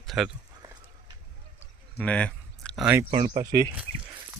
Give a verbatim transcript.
થતો ને અહીં પણ પાછી